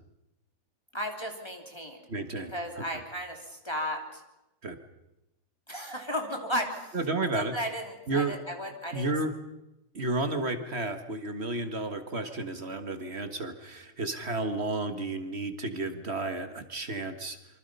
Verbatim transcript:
I've just maintained. Maintained, Because I okay. kind of stopped. Good. I don't know why. No, don't worry It's about not it. that I didn't, I You're didn't, I went, I didn't, s- you're you're on the right path. What your million dollar question is, and I don't know the answer, is how long do you need to give diet a chance